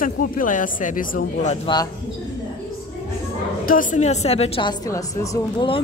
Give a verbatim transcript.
Sam kupila ja sebi zumbula dva. To sam ja sebe častila sa zumbulom.